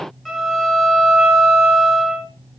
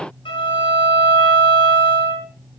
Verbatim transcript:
(no speech)